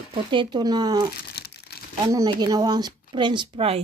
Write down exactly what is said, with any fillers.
potato na ano na ginawang french fries.